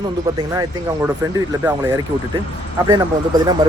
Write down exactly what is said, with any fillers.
வந்து பார்த்தீங்கன்னா I think அவங்களோட ஃப்ரெண்டு வீட்டில் போய் அவங்கள இறக்கி விட்டுட்டு அப்படியே நம்ம வந்து பார்த்தீங்கன்னா